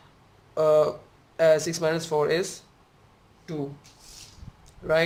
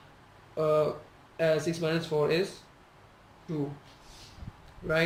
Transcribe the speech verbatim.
uh, uh, six minus four is two, right?